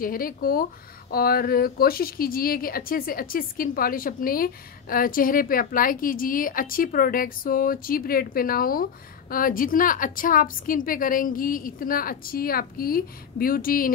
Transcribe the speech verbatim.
चेहरे को और कोशिश कीजिए कि अच्छे से अच्छी स्किन पॉलिश अपने चेहरे पे अप्लाई कीजिए। अच्छी प्रोडक्ट्स हो, चीप रेट पे ना हो। जितना अच्छा आप स्किन पे करेंगी इतना अच्छी आपकी ब्यूटी